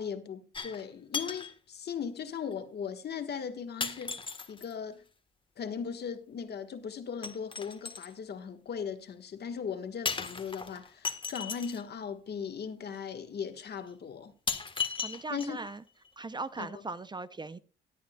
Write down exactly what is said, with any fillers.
也不对，因为悉尼就像我我现在在的地方是一个肯定不是那个就不是多伦多和温哥华这种很贵的城市，但是我们这房租的话转换成澳币应该也差不多。反正这样看来还是奥克兰的房子稍微便宜。